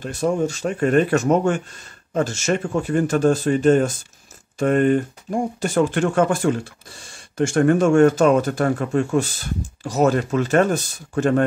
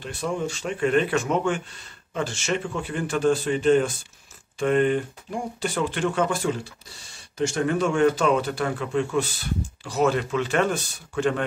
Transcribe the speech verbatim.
taisau ir štai, kai reikia žmogui, ar šiaip į kokį vintedą esu įdėjęs, tai, nu, tiesiog turiu ką pasiūlyti. Tai štai Mindaugai ir tau atitenka puikus Hori pultelis, kuriame